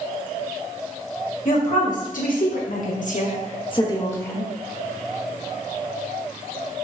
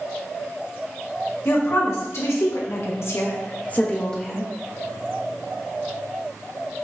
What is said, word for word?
You have promised to be secret, magnificencia, said the old man.